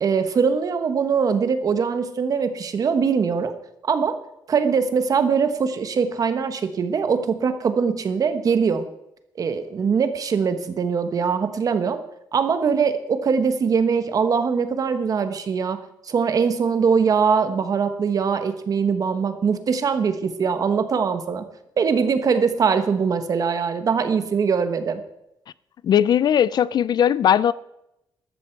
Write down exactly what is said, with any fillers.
E, fırınlıyor mu bunu direkt ocağın üstünde mi pişiriyor bilmiyorum. Ama karides mesela böyle foş, şey kaynar şekilde o toprak kabın içinde geliyor. E, ne pişirmesi deniyordu ya hatırlamıyorum. Ama böyle o karidesi yemek Allah'ım ne kadar güzel bir şey ya. Sonra en sonunda o yağ, baharatlı yağ ekmeğini banmak muhteşem bir his ya anlatamam sana. Benim bildiğim karides tarifi bu mesela yani. Daha iyisini görmedim. Dediğini çok iyi biliyorum. Ben de